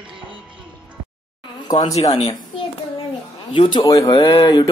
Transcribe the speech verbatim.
कौन सी गानी है? यूट्यूब। ओए होए यूट्यूब